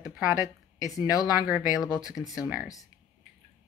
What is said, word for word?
The product is no longer available to consumers.